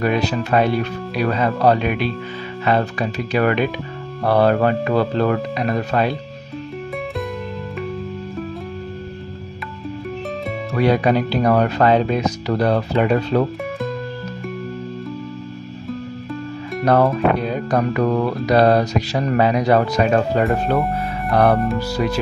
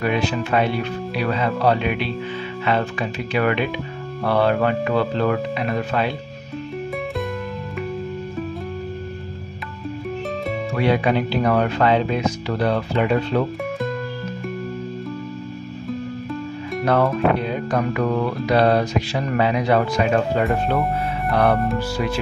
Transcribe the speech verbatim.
configuration file if you have already have configured it or want to upload another file. We are connecting our Firebase to the Flutter Flow. Now here come to the section manage outside of Flutter Flow, um, switch it